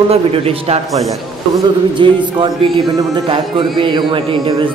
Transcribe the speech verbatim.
ভিডিওটি স্টার্ট করা যাক। তো বন্ধু তুমি যে স্কোয়াড বিট ইভেন্টের মধ্যে টাইপ করবে এরকম একটা ইন্টারফেস